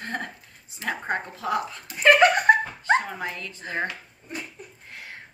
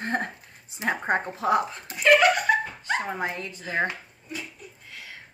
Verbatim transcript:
Snap, crackle, pop. Showing my age there.